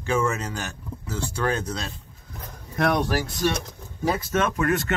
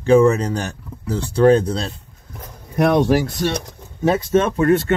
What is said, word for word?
go right in that those threads of that housing. So next up, we're just going